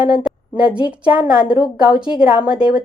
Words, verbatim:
त्यानंतर नजीकच्या नांद्रुक गावची ग्रामदेवता